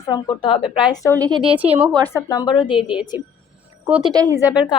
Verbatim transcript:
Confirm করতে হবে। প্রাইসটাও লিখে দিয়েছি, ইমো হোয়াটসঅ্যাপ নাম্বারও দিয়ে দিয়েছি। প্রতিটা হিজাবের